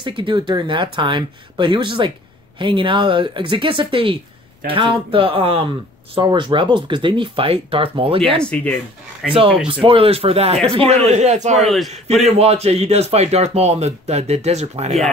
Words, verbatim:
they could do it during that time, but he was just like hanging out. I guess if they That's count a, the um, Star Wars Rebels, because didn't he fight Darth Maul again? Yes, he did. And so he spoilers him. for that. Yeah, spoilers. yeah, sorry. spoilers. If you didn't watch it, he does fight Darth Maul on the the, the desert planet. Yeah.